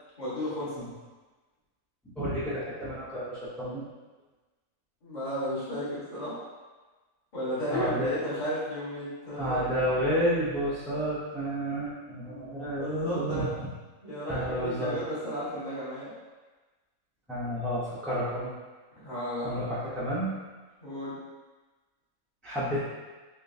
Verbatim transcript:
ودوه خلصان. قول لي كده حته منها طيب عشان اطمن. ما مش فاكر الصراحة، ولا تقريبا عد... لقيتها مش عارف يومية. عدوي البساط انا. بالظبط أيوة. يا رب ايوه مفيش بالظبط. إجابة، بس أنا عارف إنها جماعية. انا اه افكرك اهو. اه اقول لك واحده كمان. قول. حبيت.